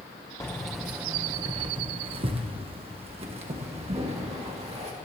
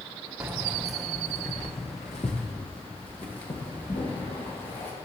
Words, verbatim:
(no speech)